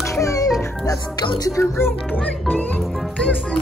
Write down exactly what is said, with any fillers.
Okay, let's go to the room, board game. This is